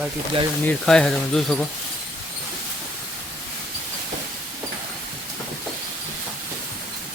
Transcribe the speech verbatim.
બાકી ગાયો નીર ખાય છે, તમે જોઈ શકો.